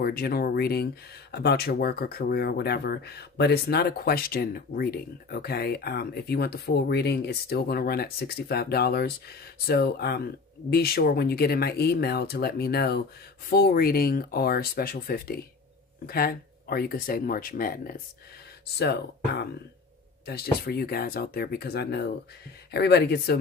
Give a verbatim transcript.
or a general reading about your work or career or whatever, but it's not a question reading, okay? Um, if you want the full reading, it's still going to run at sixty-five dollars. So um, be sure when you get in my email to let me know full reading or special fifty, okay? Or you could say March Madness. So um, that's just for you guys out there, because I know everybody gets so